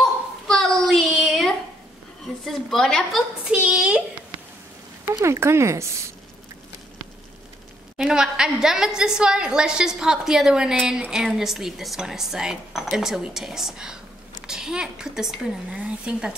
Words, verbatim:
Hopefully. This is Bon Apple Tea. Oh my goodness. You know what? I'm done with this one. Let's just pop the other one in and just leave this one aside until we taste. Can't put the spoon in there. I think that's